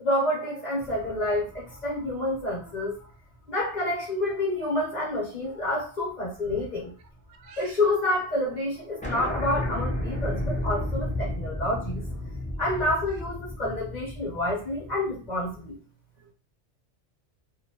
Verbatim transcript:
robotics, and satellites extend human senses. That connection between humans and machines are so fascinating. It shows that collaboration is not about among peoples but also with technologies. And NASA uses this collaboration wisely and responsibly.